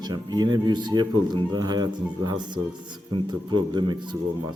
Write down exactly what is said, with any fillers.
İğne büyüsü yapıldığında hayatınızda hastalık, sıkıntı, problem eksik olmaz.